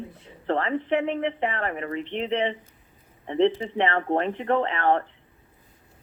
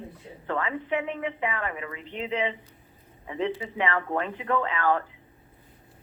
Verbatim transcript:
So I'm sending this out. I'm going to review this, and this is now going to go out